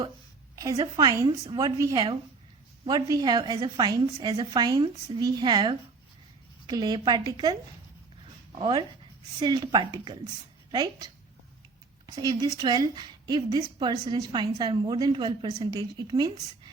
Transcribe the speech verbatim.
as a finds, what we have, what we have as a finds, as a finds we have clay particle or silt particles, right? So if this twelve, if this percentage finds are more than twelve percentage, it means